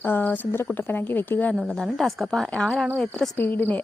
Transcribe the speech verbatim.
സുന്ദരക്കുട്ടപ്പനാക്കി വെക്കുക എന്നുള്ളതാണ് ടാസ്ക്. അപ്പോൾ ആരാണോ എത്ര സ്പീഡിന്